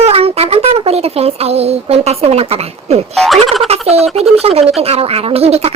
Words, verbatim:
ang, tab ang tawag ko dito friends ay kwintas na walang kaba. Hmm. Ano po kasi pwede mo siyang gamitin araw-araw na hindi ka